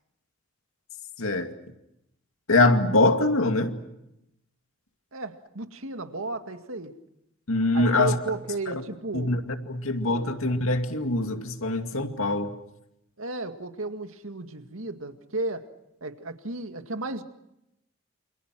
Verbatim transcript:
Certo. É a bota, não, né? É, botina, bota, é isso aí. Hum, Aí eu acho que é coloquei, tipo, né? Porque bota tem mulher que usa, principalmente em São Paulo. é, eu coloquei um estilo de vida, porque é, aqui, aqui é mais